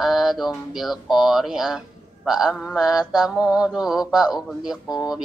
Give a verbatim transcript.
عاد بالقارعة فأما ثمود فأهلكوا